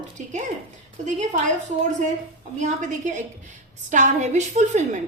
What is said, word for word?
ठीक है। तो देखिए फाइव ऑफ सोर्ड्स है। अब यहाँ पे देखिए एक स्टार है, विश फुलफिलमेंट।